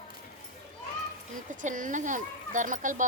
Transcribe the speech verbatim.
ఇంత చిన్నగా ధర్మకల్